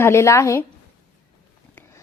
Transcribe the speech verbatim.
झालेला आहे.